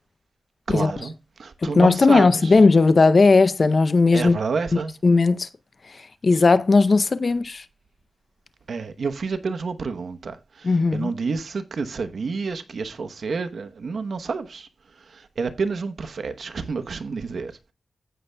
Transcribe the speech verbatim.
Exato. Claro. Tu Porque não nós também não sabes. sabemos, a verdade é esta, nós É, a mesmo verdade é essa. neste momento, exato, nós não sabemos. É, eu fiz apenas uma pergunta. Eu não Uhum. disse que sabias que ias falecer. Não, não sabes. Era apenas um preferes, como eu costumo dizer.